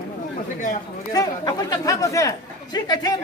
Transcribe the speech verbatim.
ซึ่งเอาคนจำทักเราเสียชี้ไก่เทม